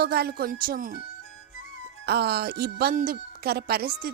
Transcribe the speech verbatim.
ఉద్యోగాలు కొంచెం ఇబ్బందికర పరిస్థితి